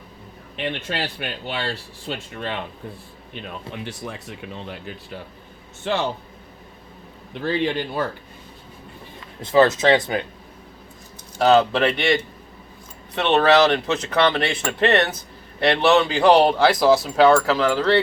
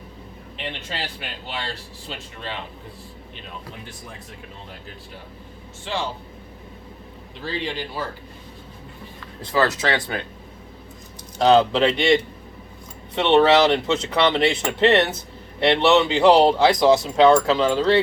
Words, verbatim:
and the transmit wires switched around because, you know, I'm dyslexic and all that good stuff. So, the radio didn't work as far as transmit. Uh, but I did fiddle around and push a combination of pins, and lo and behold, I saw some power come out of the radio.